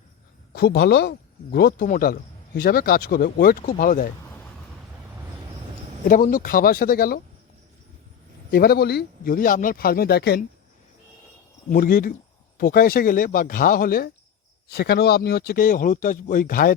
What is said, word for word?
খুব ভালো growth promoter হিসাবে কাজ করবে, ওয়েট খুব ভালো দেয়। এটা বন্ধু খাবার সাথে গেল। এবারে বলি, যদি আপনার ফার্মে দেখেন মুরগির পোকা এসে গেলে বা ঘা হলে, সেখানেও আপনি হচ্ছে কি হলুদটা ওই ঘায়ের